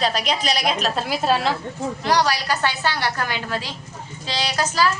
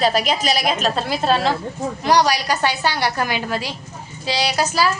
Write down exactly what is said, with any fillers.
आता घेतलेला घेतला तर मित्रांनो मोबाईल कसा आहे सांगा कमेंट मध्ये. ते कसला